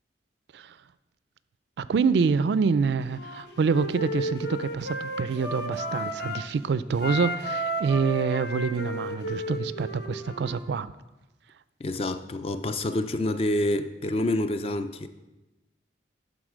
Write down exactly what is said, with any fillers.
Ah, quindi Ronin, eh, volevo chiederti, ho sentito che hai passato un periodo abbastanza difficoltoso e volevi una mano, giusto rispetto a questa cosa qua. Esatto, ho passato giornate perlomeno pesanti.